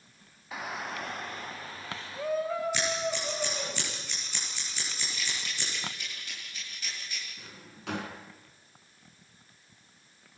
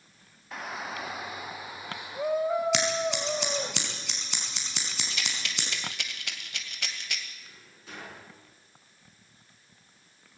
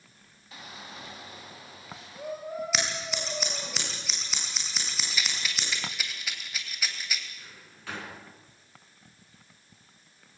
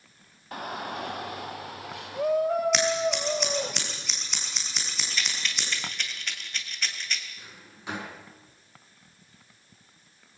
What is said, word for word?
(no speech)